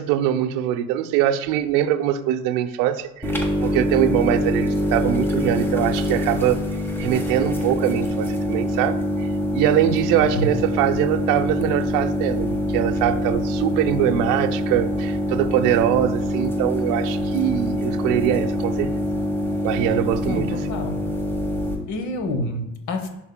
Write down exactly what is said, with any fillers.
se tornou muito favorita. Não sei, eu acho que me lembra algumas coisas da minha infância, porque eu tenho um irmão mais velho, ele escutava muito Rihanna, então eu acho que acaba remetendo um pouco à minha infância também, sabe? E além disso, eu acho que nessa fase ela estava nas melhores fases dela, que ela, sabe, estava super emblemática, toda poderosa, assim, então eu acho que eu escolheria essa, com certeza. A Rihanna eu gosto muito, assim. Eu, as